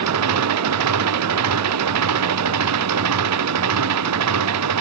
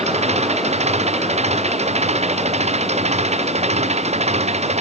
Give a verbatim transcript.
(no speech)